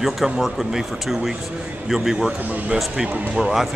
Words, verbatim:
You'll come work with me for two weeks. You'll be working with the best people in the world. I think